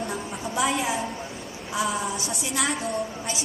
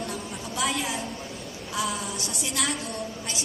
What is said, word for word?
ng makabayan uh, sa Senado ay